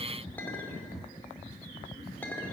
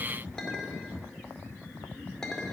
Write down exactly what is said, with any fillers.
(no speech)